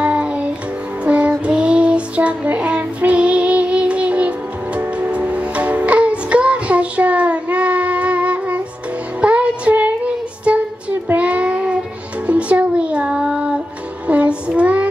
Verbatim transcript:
I will be stronger and free, as God has shown us, by turning stone to bread, and so we all must learn.